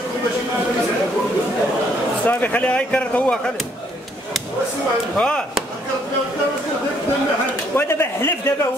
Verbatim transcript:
استاذ خلي هاي كرت هو خلي ها وده بحلف ده